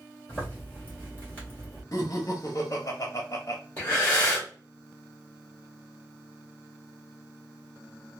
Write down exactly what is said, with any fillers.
(no speech)